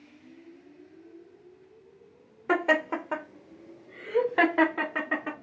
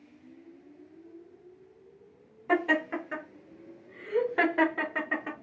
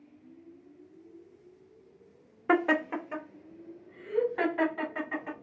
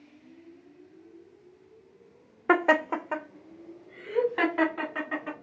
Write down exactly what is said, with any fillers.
(no speech)